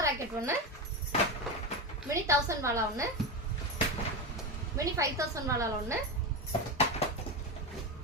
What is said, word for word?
rocket ஒன்று, mini thousand வாலா ஒன்று, mini five thousand வாலாவில் ஒன்று,